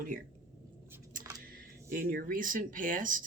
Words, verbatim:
here. In your recent past,